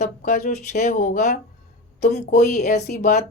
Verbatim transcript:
तब का जो क्षय होगा, तुम कोई ऐसी बात